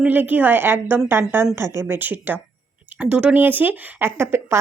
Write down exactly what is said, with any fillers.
নিলে কি হয় একদম টান টান থাকে বেডশিটটা। দুটো নিয়েছি, একটা